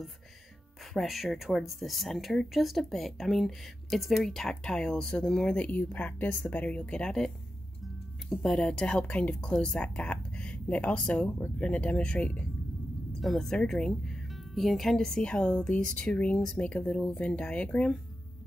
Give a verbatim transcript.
pressure towards the center, just a bit. I mean, it's very tactile, so the more that you practice, the better you'll get at it. But uh, to help kind of close that gap. And I also, we're going to demonstrate on the third ring, you can kind of see how these two rings make a little Venn diagram.